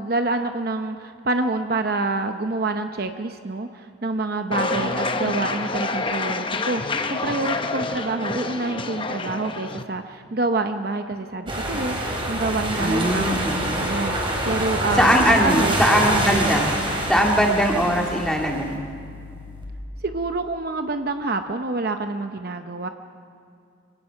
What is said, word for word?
Maglalaan ako ng panahon para gumawa ng checklist 'no, ng mga bagay at gawain na pinag-priority ko. Kung priority ko ang trabaho, uunahin ko yung trabaho kaysa sa gawaing bahay kasi sabi ko sa'yo, yung gawaing bahay maaari. Pero, ah, Saang ano, saang banda, saang bandang oras ilalagay? siguro kung mga bandang hapon o wala ka namang ginagawa,